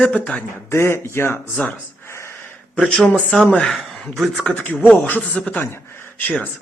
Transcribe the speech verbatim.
Це питання, де я зараз? Причому саме, ви такі, вау, що це за питання? Ще раз.